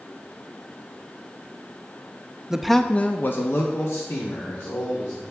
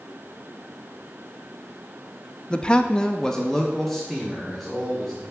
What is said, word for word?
The Patna was a local steamer as old as